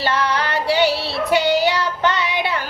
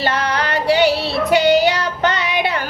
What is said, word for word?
લાગઈ છે અપડમ